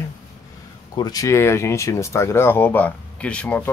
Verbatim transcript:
curtir aí a gente no Instagram, arroba Kirsch Moto